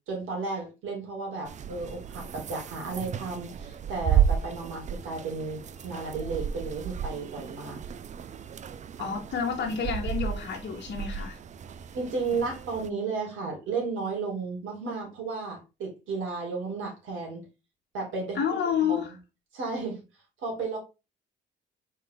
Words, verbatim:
จนตอนแรกเล่นเพราะว่าแบบเอออกหักแบบอยากหาอะไรทำแต่ไปไปมาๆคือกลายเป็นงานอดิเรกไปเลยที่ไปบ่อยมากอ๋อแสดงว่าตอนนี้ก็ยังเล่นโยคะอยู่ใช่ไหมคะจริงๆณตอนนี้เลยค่ะเล่นน้อยลงมากๆเพราะว่าติดกีฬายกน้ำหนักแทนแต่ไปได้อ้าวเหรอใช่พอไปลอง